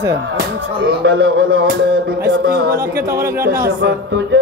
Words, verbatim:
আজকে উপলক্ষে তো রান্না আছে।